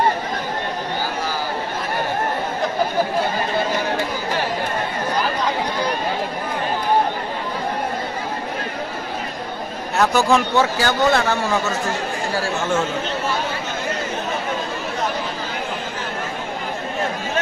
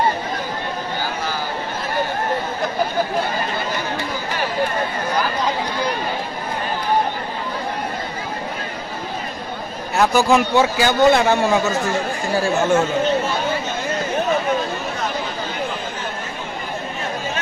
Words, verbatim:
এতক্ষণ পর কেবল এটা মনে করছে সিনারি ভালো হলো।